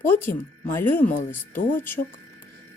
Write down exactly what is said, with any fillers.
Потім малюємо листочок,